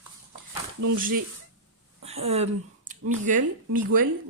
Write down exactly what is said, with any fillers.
Donc j'ai euh, Miguel, Miguel,